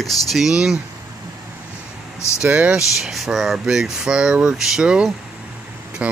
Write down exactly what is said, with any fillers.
sixteen stash for our big fireworks show.